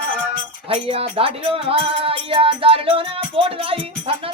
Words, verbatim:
అయ్యా దాటిలో అయ్యా దారిలోన పోటు రాయి